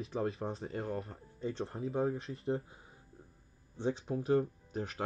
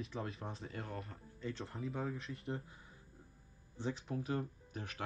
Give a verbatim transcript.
Ich glaube, ich war es eine Era of Age of Hannibal Geschichte. Sechs Punkte. Der